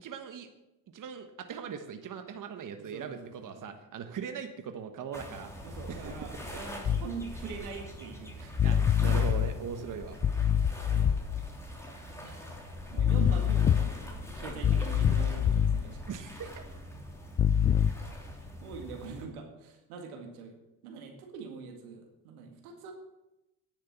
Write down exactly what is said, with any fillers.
一番いい、一番当てはまるやつと一番当てはまらないやつを選ぶってことはさ、あの触れないってことも可能だから。本に触れないって言ってる。なるほどね、面白いわ。多いんだよこれ、なんかなぜかめっちゃ多い。なんかね、特に多いやつなんかねふたつあって。